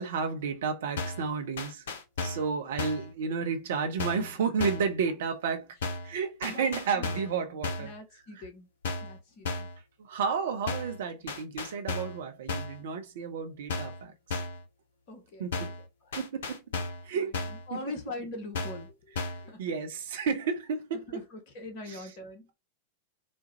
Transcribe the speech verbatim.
have data packs nowadays. So I'll, you know, recharge my phone with the data pack and have the hot water. That's cheating. That's cheating. How? How is that cheating? You said about Wi-Fi. You did not say about data packs. Okay. Always find the loophole. Yes. Okay, now your turn.